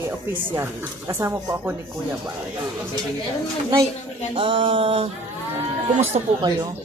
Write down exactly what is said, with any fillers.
Official. Kasama po ako ni Kuya Bal. Nay, uh, kumusta po kayo?